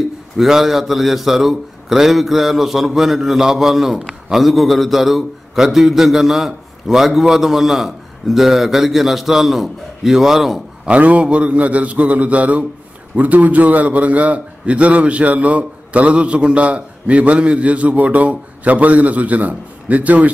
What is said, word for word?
విహారయాత్రలు చేస్తారు. క్రయ విక్రయాల్లో స్వల్పమైనటువంటి లాభాలను అందుకోగలుగుతారు. కత్తి యుద్ధం కన్నా వాగ్వివాదం వలన కలిగే నష్టాలను ఈ వారం అనుభవపూర్వకంగా తెలుసుకోగలుగుతారు. వృత్తి ఉద్యోగాల పరంగా ఇతరుల విషయాల్లో తలదూర్చకుండా మీ పని మీరు చేసుకుపోవటం చెప్పదగిన సూచన. నిత్యం